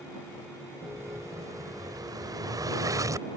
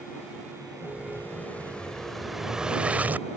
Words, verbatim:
(no speech)